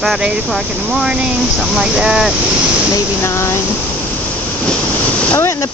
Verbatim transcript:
about eight o'clock in the morning, something like that, maybe nine. I went in the